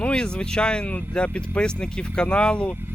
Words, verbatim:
Ну і, звичайно, для підписників каналу